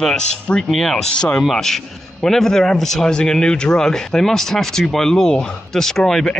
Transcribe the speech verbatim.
That's freaked me out so much. Whenever they're advertising a new drug, they must have to, by law, describe